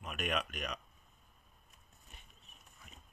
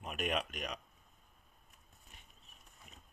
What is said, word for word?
まあ、レア、レア。